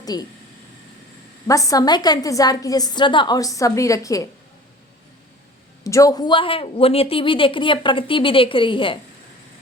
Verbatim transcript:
थी। बस समय का इंतजार कीजिए, श्रद्धा और सब्र रखिए। जो हुआ है वो नियति भी देख रही है, प्रकृति भी देख रही है।